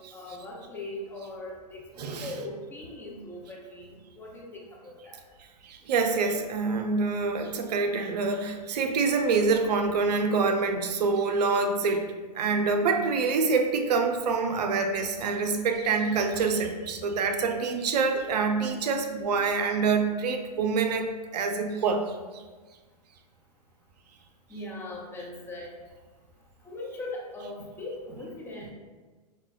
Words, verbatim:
uh, one plate or explain their opinions openly. What do you think about that? Yes, yes, and uh, it's a correct. And uh, safety is a major concern and government so logs it. And uh, but really, safety comes from awareness and respect and culture set. So that's a teacher uh, teach us why and uh, treat women as equal. Yeah, well said. Women should uh, feel confident